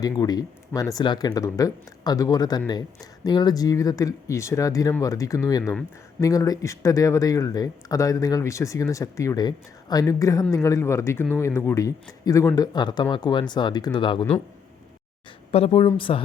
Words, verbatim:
കാര്യം കൂടി മനസ്സിലാക്കേണ്ടതുണ്ട്. അതുപോലെ തന്നെ നിങ്ങളുടെ ജീവിതത്തിൽ ഈശ്വരാധീനം വർദ്ധിക്കുന്നു എന്നും നിങ്ങളുടെ ഇഷ്ടദേവതകളുടെ, അതായത് നിങ്ങൾ വിശ്വസിക്കുന്ന ശക്തിയുടെ അനുഗ്രഹം നിങ്ങളിൽ വർദ്ധിക്കുന്നു എന്നുകൂടി ഇതുകൊണ്ട് അർത്ഥമാക്കുവാൻ സാധിക്കുന്നതാകുന്നു. പലപ്പോഴും സഹ